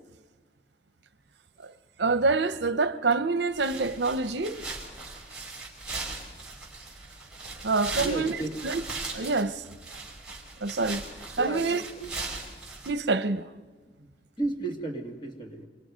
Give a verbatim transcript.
Uh, there is the, that convenience and technology. Uh, Yes, convenience, yes. and- yes. Uh, sorry. So I think, Convenience. Please continue. please, please continue. Please continue.